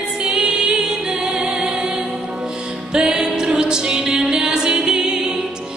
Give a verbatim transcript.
Pentru cine ne-a zidit